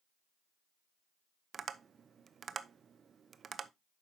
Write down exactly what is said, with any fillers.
(no speech)